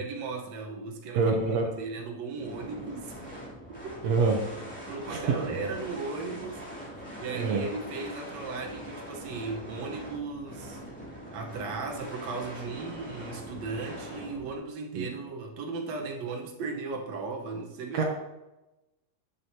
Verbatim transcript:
Ele mostra o esquema uhum. dele, ele alugou um ônibus. Uhum. Uma galera no ônibus. E aí uhum. ele fez a trollagem que, tipo assim, o ônibus atrasa por causa de um, um estudante e o ônibus inteiro, todo mundo que tava dentro do ônibus perdeu a prova, não sei o que.